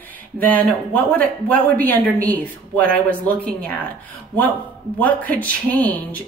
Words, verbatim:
then what would it, what would be underneath what I was looking at? What what could change